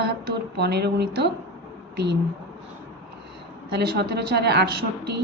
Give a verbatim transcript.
বাহাত্তর, পনেরো গুণিতক তিন, তাহলে সতেরো চারে আটষট্টি,